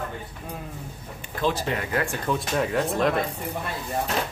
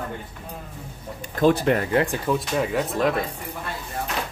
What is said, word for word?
Coach bag. That's a Coach bag. That's leather.